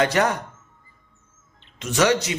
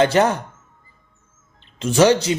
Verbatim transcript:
राजा, तुझं जी